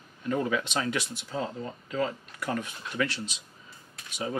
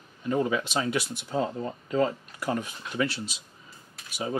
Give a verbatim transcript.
and they're all about the same distance apart, the right, the right kind of dimensions. So we're